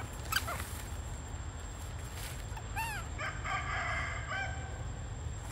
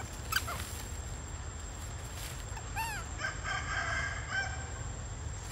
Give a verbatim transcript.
(no speech)